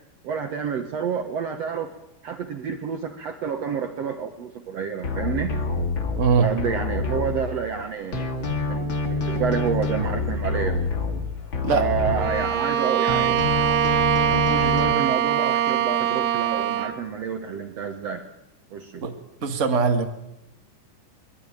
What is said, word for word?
ولا هتعمل ثروه ولا هتعرف حتى تدير فلوسك حتى لو كان مرتبك او فلوسك قليله، فاهمني؟ اه ده يعني هو ده لا يعني بالنسبه لي هو ده المعرفه الماليه. لا آه يعني عايز اقول يعني الموضوع ده احكي لك بقى تجربتي بقى والمعرفه الماليه واتعلمتها ازاي. خش. بص يا معلم،